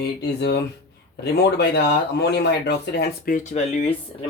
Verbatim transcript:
It is uh, removed by the ammonium hydroxide, hence pH value is